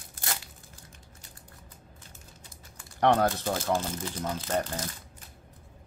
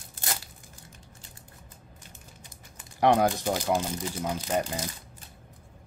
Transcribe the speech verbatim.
I don't know, I just feel like calling them Digimon's Batman.